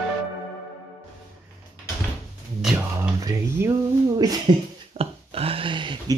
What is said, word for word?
Доброе утро!